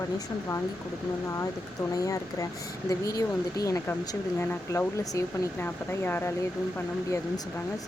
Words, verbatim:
Punishment வாங்கி கொடுக்கணும். நான் இதுக்கு துணையாக இருக்கிறேன். இந்த வீடியோ வந்துட்டு எனக்கு அனுப்பிச்சி விடுங்க, நான் க்ளவுடில் சேவ் பண்ணிக்கிறேன், அப்போ தான் யாராலையும் எதுவும் பண்ண முடியாதுன்னு சொல்கிறாங்க.